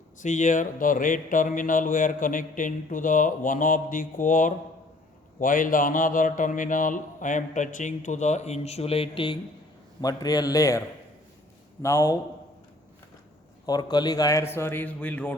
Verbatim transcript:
See here, the red terminal we are connecting to the one of the core, while the another terminal I am touching to the insulating material layer. Now our colleague I R sir is will rotate